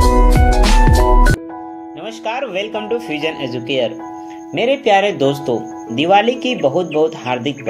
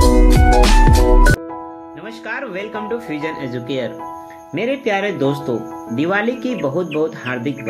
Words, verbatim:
नमस्कार, welcome to fusion educare. मेरे प्यारे दोस्तों, दिवाली की बहुत बहुत हार्दिक